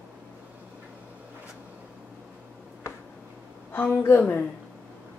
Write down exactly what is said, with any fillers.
황금을